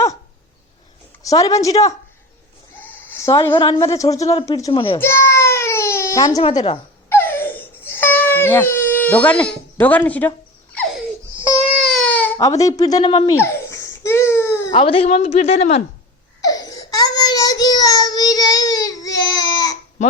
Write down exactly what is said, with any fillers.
sorry भन छिटो sorry भन अनि मात्रै छोड्छु न पिट्छु मैले कान्छ मात्रै र यहाँ ढोकार्ने ढोकार्ने छिटो अबदेखि पिट्दैन मम्मी अबदेखि मम्मी पिट्दैन मन